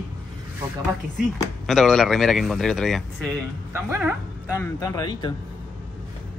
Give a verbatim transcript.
O capaz que sí. ¿No te acordás de la remera que encontré el otro día? Sí. Tan bueno, ¿no? Tan, tan rarito.